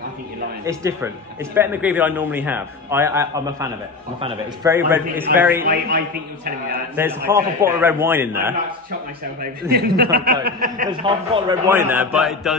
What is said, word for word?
I think you're lying. It's different. It's better than the gravy I normally have. I, I I'm a fan of it. I'm a fan of it. It's very red. Think, it's I, very. I, I think you're telling me that. There's half a bottle of red wine in there. I'm about to chop myself over. no, no. There's half a bottle of red wine in there, but it does.